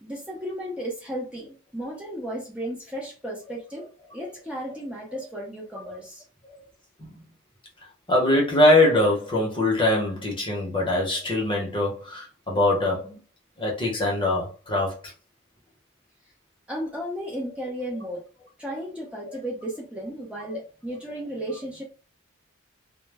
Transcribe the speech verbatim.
Disagreement is healthy. Modern voice brings fresh perspective, yet clarity matters for newcomers. I've retired uh, from full time teaching, but I still mentor about uh, ethics and uh, craft. I'm early in career mode, trying to cultivate discipline while nurturing relationship.